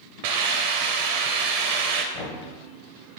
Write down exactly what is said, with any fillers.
(no speech)